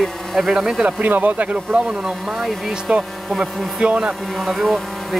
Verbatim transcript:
È veramente la prima volta che lo provo, non ho mai visto come funziona, quindi non avevo dei